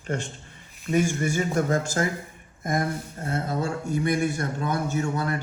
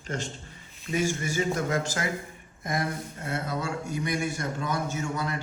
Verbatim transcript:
test. Please visit the website and uh, our email is abron zero one at